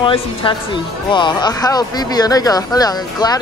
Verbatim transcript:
I see taxi， 哇，还有 Phoebe 的那个那两个 Gladiator。